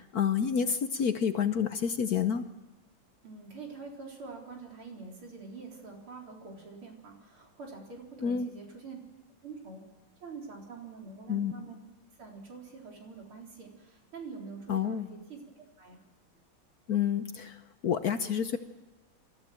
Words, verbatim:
嗯，一年四季可以关注哪些细节呢？嗯，可以挑一棵树啊，观察它一年四季的叶色、花和果实的变化，或者啊记录不同季节嗯出现的昆虫。这样的小项目呢，能够让你慢慢嗯，自然的周期和生物的关系。那你有没有注意到哪哦，些季节变化呀？嗯，我呀，其实最